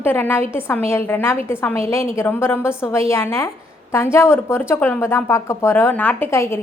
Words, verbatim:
ரெனா வீட்டு சமையல் ரெனா வீட்டு சமையலில் இன்றைக்கி ரொம்ப ரொம்ப சுவையான தஞ்சாவூர் பொரிச்ச குழம்பு தான் பார்க்க போகிறோம். நாட்டு காய்கறி